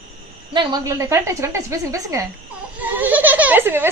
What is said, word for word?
என்னங்க மக்கள்கிட்ட கரெக்ட் ஆச்சு கரெக்ட் ஆச்சு பேசுங்க பேசுங்க பேசுங்க